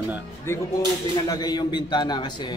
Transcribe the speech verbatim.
Hindi ko po pinalagay yung bintana kasi